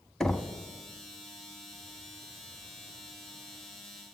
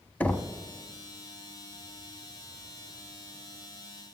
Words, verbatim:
(no speech)